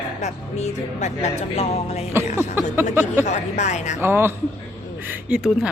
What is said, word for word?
แบบมีบัตรแบบจำลองอะไรอย่างเงี้ยค่ะเหมือนเมื่อกี้ที่เขาอธิบายนะอ๋ออีตูนถาม